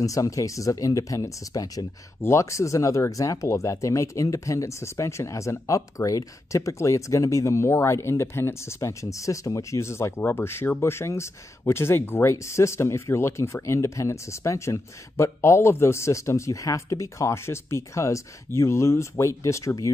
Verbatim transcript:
in some cases of independent suspension. Lux is another example of that. They make independent suspension as an upgrade. Typically, it's going to be the MORryde independent suspension system, which uses like rubber shear bushings, which is a great system if you're looking for independent suspension. But all of those systems, you have to be cautious because you lose weight distribution